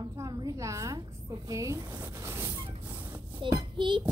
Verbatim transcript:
Calm, relax, okay? Did he